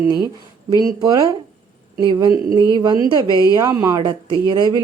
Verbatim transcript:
நீ விண்பொற நீ வந்த வேயா மாடத்து இரவில்